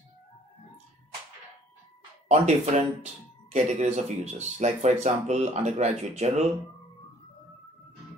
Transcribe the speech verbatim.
on different categories of users. Like for example, undergraduate general,